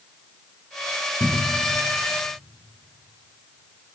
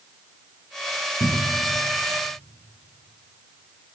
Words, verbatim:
(no speech)